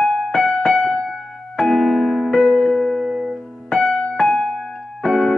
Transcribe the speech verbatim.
(no speech)